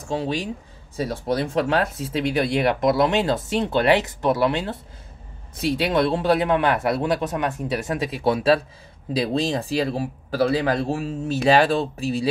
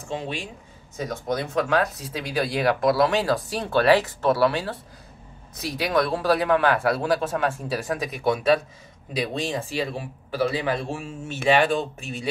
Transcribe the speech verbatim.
con Win, se los puedo informar. Si este video llega por lo menos cinco likes, por lo menos, si tengo algún problema más, alguna cosa más interesante que contar de Win, así algún problema, algún milagro, privilegio